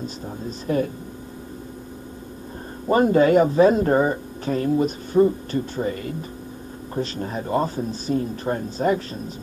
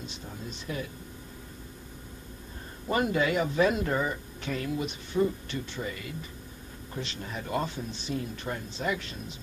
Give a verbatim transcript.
on his head. One day a vendor came with fruit to trade. Krishna had often seen transactions